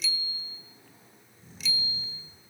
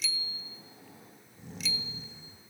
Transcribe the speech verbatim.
(no speech)